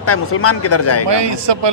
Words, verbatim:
मुसलमान किधर जाएगा? मैं इससे